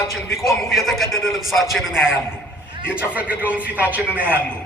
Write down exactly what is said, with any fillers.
ቢቆሙ የተቀደደ ልብሳችንን ያያሉ፣ የተፈገገውን ፊታችንን ያያሉ።